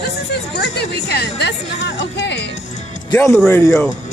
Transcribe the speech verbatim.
This is his birthday weekend. That's not okay. Get on the radio.